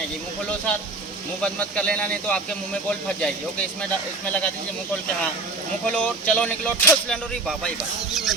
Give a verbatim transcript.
मुँह खोलो सर, मुँह बंद मत कर लेना, नहीं तो आपके मुंह में बॉल फंस जाएगी। ओके, इसमें इसमें लगा दीजिए, मुँह खोल के। हाँ, मुँह खोलो और चलो, निकलो, ठोस सिलेंडर ही बाबा ही बा।